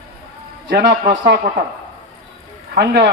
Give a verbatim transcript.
ಜನ ಪ್ರೋತ್ಸಾಹ ಕೊಟ್ಟಾರ. ಹಂಗ